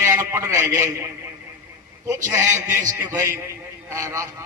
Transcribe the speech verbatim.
अनपढ़ रह गए। कुछ है देश के भाई राष्ट्र